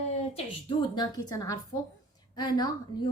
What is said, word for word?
تاع جدودنا كي تنعرفوا. انا اليوم